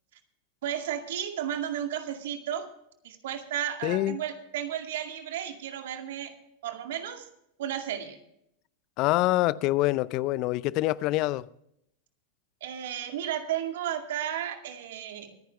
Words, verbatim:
Pues aquí tomándome un cafecito, dispuesta a... Tengo Sí. el, tengo el día libre y quiero verme por lo menos una serie. Ah, qué bueno, qué bueno. ¿Y qué tenías planeado? Eh, mira, tengo acá eh,